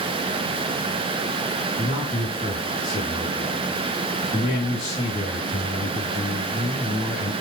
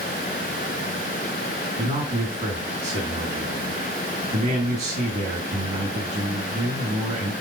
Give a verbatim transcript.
Do not be afraid, said Mowgli. The man you see there can neither do you nor